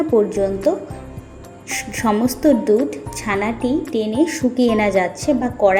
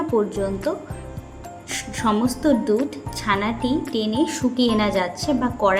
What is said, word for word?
পর্যন্ত সমস্ত দুধ ছানাটি টেনে শুকিয়ে না যাচ্ছে বা কড়াই